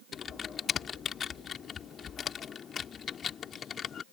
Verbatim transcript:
(no speech)